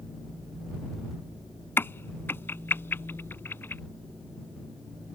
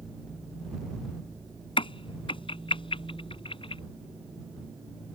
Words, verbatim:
(no speech)